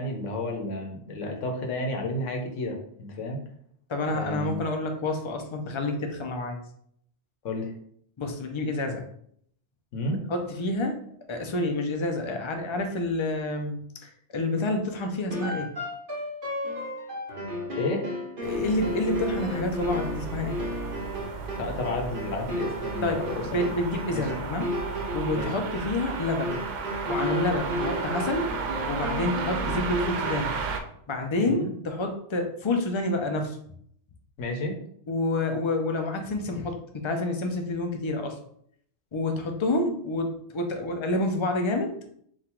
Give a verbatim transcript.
اللي هو ال- الطبخ ده يعني علمني حاجات كتيرة، انت فاهم. طب انا انا ممكن اقول لك وصفه اصلا تخليك تتخن لو عايز. قول لي. بص، بتجيب ازازه، امم. بتحط فيها آه سوري مش ازازه، آه، عار- عارف ال آه، البتاع اللي بتطحن فيها اسمها ايه؟ ايه؟ ايه اللي ايه اللي بتطحن الحاجات في النار دي اسمها ايه؟ لا طبعا عارف الاسم طيب، ب- الوصف. بتجيب ازازه تمام، وبتحط فيها لبن، وعلى اللبن تحط عسل، وبعدين تحط زبده فول سوداني، بعدين امم. تحط فول سوداني بقى نفسه، ماشي. و... و... ولو معاك سمسم حط، انت عارف ان السمسم فيه دهون كتيره اصلا، وتحطهم وت... وت... وتقلبهم في بعض جامد،